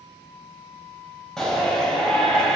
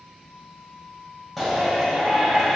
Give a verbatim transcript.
(no speech)